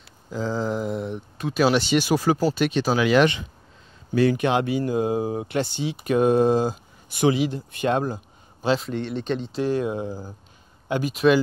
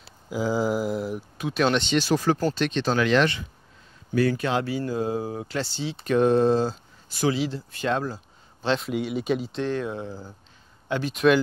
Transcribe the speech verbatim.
Euh, tout est en acier sauf le ponté qui est en alliage. Mais une carabine euh, classique, euh, solide, fiable. Bref, les, les qualités euh, habituelles